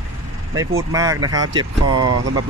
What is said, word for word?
ไม่พูดมากนะครับเจ็บคอสำหรับ